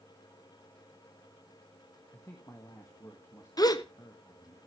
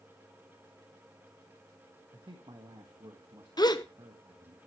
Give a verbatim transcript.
I think my last work must be